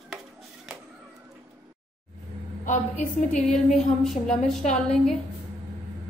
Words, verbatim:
अब इस मटेरियल में हम शिमला मिर्च डाल लेंगे।